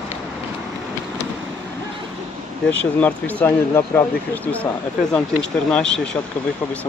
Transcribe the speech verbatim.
Pierwsze zmartwychwstanie dla prawdy Chrystusa. Efezjan pięć czternaście, świadkowie Jehowy są